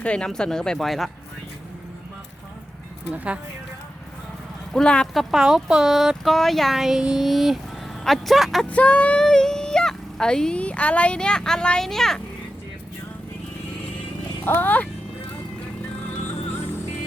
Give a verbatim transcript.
เคยนำเสนอบ่อยๆแล้วนะคะกุหลาบกระเป๋าเปิดก็ใหญ่อาจารย์อาจารย์ไอ้อะไรเนี่ยอะไรเนี่ยเออ